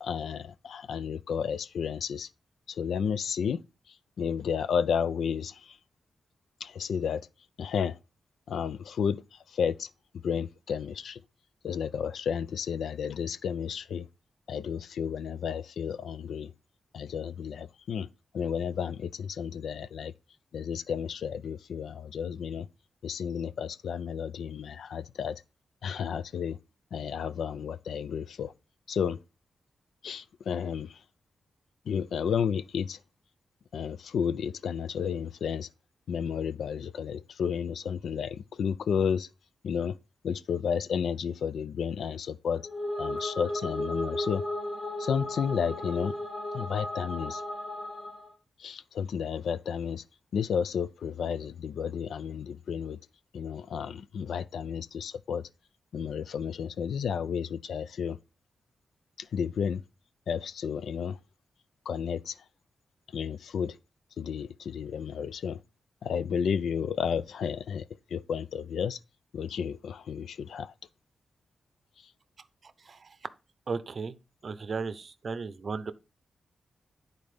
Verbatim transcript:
uh, and recall experiences. So let me see if there are other ways. I see that uh, um, food affects brain chemistry. Just like I was trying to say that there's this chemistry I do feel whenever I feel hungry. I just be like, hmm. I mean, whenever I'm eating something that I like, there's this chemistry I do feel. I'll just, you know, be singing a particular melody in my heart that actually I have um, what I agree for. So um, you uh, when we eat uh, food, it can actually influence memory biologically through you know, something like glucose, you know, which provides energy for the brain and support um, short-term memory. So something like you know vitamins, something like vitamins. This also provides the body, I mean the brain, with you know um, vitamins to support memory formation. So these are ways which I feel the brain helps to you know connect I mean food to the to the memory. So I believe you have a viewpoint of yours which you you should have. Okay, okay, that is that is wonderful.